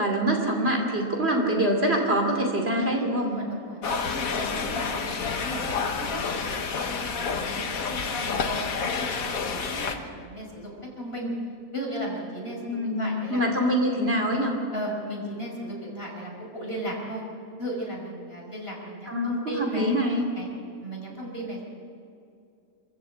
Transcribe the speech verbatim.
Và là mất sóng mạng thì cũng là một cái điều rất là khó có thể xảy ra đấy, đúng không? Đúng rồi, đúng rồi. Nên sử dụng cách thông minh. Ví dụ như là mình chỉ nên sử dụng điện thoại để Nhưng làm mà thông minh như thế nào ấy nhỉ? ờ, mình chỉ nên sử dụng điện thoại để làm công cụ liên lạc thôi. Ví dụ như là mình, à, liên lạc, mình nhắn À, thông cũng hợp tin lý này này. này, mình nhắn thông tin này